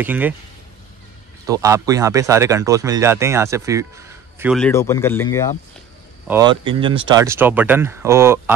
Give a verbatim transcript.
देखेंगे तो आपको यहाँ पे सारे कंट्रोल्स मिल जाते हैं। यहाँ से फ्यूल लीड ओपन कर लेंगे आप और इंजन स्टार्ट स्टॉप बटन और